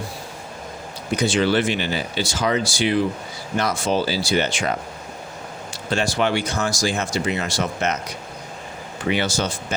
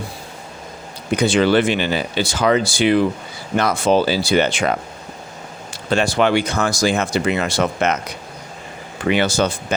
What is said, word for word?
because you're living in it. It's hard to not fall into that trap. But that's why we constantly have to bring ourselves back. Bring ourselves